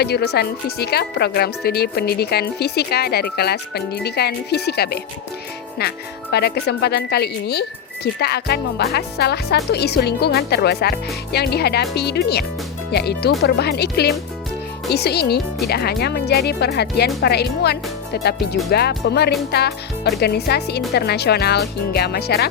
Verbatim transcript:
Jurusan Fisika, program studi Pendidikan Fisika dari kelas Pendidikan Fisika B. Nah, pada kesempatan kali ini kita akan membahas salah satu isu lingkungan terbesar yang dihadapi dunia, yaitu perubahan iklim. Isu ini tidak hanya menjadi perhatian para ilmuwan, tetapi juga pemerintah, organisasi internasional, hingga masyarakat.